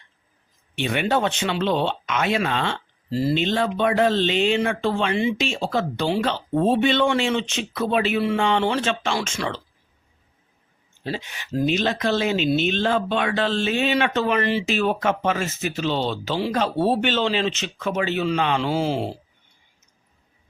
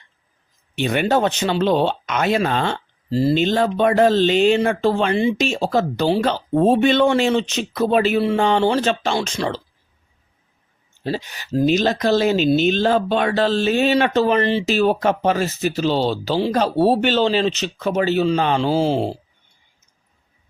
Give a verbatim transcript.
ఈ రెండవ వచనంలో ఆయన నిలబడలేనటువంటి ఒక దొంగ ఊబిలో నేను చిక్కుబడి ఉన్నాను అని చెప్తా ఉంటున్నాడు. అంటే నిలకలేని నిలబడలేనటువంటి ఒక పరిస్థితిలో, దొంగ ఊబిలో నేను చిక్కుబడి ఉన్నాను.